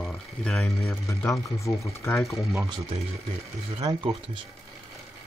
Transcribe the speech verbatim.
Iedereen weer bedanken voor het kijken, ondanks dat deze weer even vrij kort is.